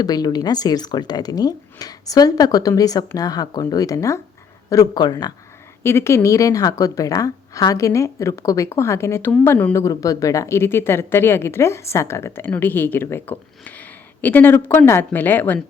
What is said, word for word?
ಬೆಳ್ಳುಳ್ಳಿನ ಸೇರಿಸ್ಕೊಳ್ತಾ ಇದ್ದೀನಿ. ಸ್ವಲ್ಪ ಕೊತ್ತಂಬರಿ ಸೊಪ್ಪನ್ನ ಹಾಕ್ಕೊಂಡು ಇದನ್ನು ರುಬ್ಕೊಳ್ಳೋಣ. ಇದಕ್ಕೆ ನೀರೇನು ಹಾಕೋದು ಬೇಡ, ಹಾಗೆಯೇ ರುಬ್ಕೋಬೇಕು. ಹಾಗೆಯೇ ತುಂಬ ನುಣ್ಣಗೆ ರುಬ್ಬೋದು ಬೇಡ, ಈ ರೀತಿ ತರ್ತರಿ ಆಗಿದ್ದರೆ ಸಾಕಾಗುತ್ತೆ. ನೋಡಿ ಹೇಗಿರಬೇಕು. ಇದನ್ನು ರುಬ್ಕೊಂಡಾದಮೇಲೆ ಒಂದು